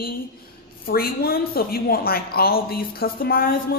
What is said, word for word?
free ones. So if you want like all these customized ones,